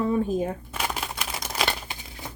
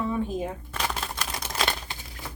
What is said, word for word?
on here.